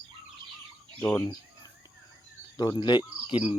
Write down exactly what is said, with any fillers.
โดนโดนเละกิน